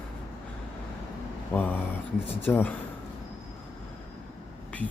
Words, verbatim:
와 근데 진짜